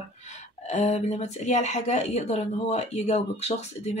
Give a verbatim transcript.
آه لما تسأليه على حاجة يقدر ان هو يجاوبك. شخص